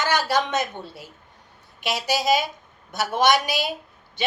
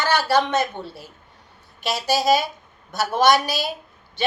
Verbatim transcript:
सारा गम मैं भूल गई। कहते हैं भगवान ने